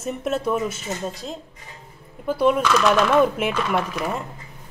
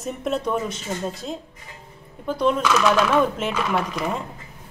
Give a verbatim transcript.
சிம்பிளாக தோல் உரிச்சிட்டு வந்தாச்சு. இப்போ தோல் உரிச்ச பாதாமை ஒரு பிளேட்டுக்கு மாற்றிக்கிறேன்.